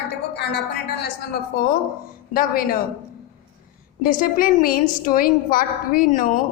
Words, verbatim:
book and open it on lesson number four, The Winner. Discipline means doing what we know